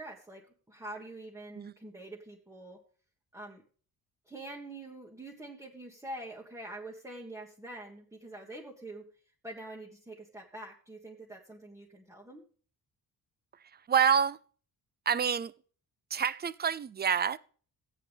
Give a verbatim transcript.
stress? Like, how do you even Mhm. convey to people? Um, can you do you think if you say, okay, I was saying yes then because I was able to, but now I need to take a step back. Do you think that that's something you can tell them? Well, I mean, technically, yeah.